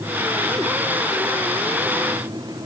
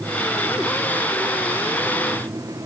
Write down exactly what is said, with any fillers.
(no speech)